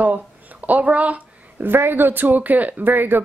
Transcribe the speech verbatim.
So overall, very good toolkit, very good